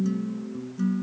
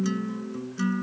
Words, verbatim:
(no speech)